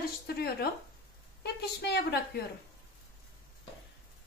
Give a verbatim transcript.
Karıştırıyorum ve pişmeye bırakıyorum.